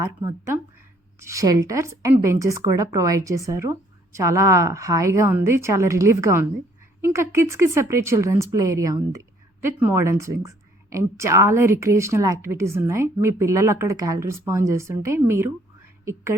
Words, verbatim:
Park మొత్తం shelters and benches కూడా provide చేశారు. చాలా హాయిగా ఉంది, చాలా రిలీఫ్గా ఉంది. ఇంకా కిడ్స్కి సెపరేట్ చిల్డ్రన్స్ ప్లే ఏరియా ఉంది విత్ మోడర్న్ స్వింగ్స్ అండ్ చాలా రిక్రియేషనల్ యాక్టివిటీస్ ఉన్నాయి. మీ పిల్లలు అక్కడ క్యాలరీస్ బర్న్ చేస్తుంటే మీరు ఇక్కడ